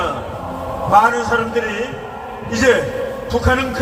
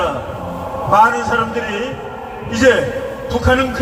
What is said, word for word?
많은 사람들이 이제 북한은